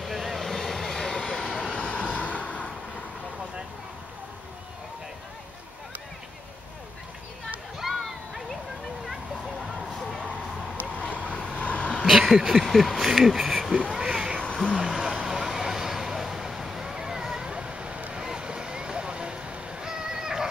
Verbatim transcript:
Okay.